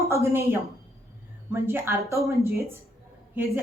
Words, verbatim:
अग्नेयम म्हणजे आर्तव म्हणजेच हे जे